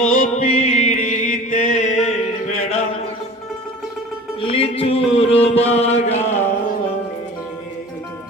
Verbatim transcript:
পিড়িতে বেড়া লিচুর বাগানে